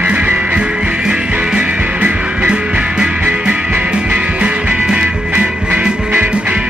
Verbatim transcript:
(no speech)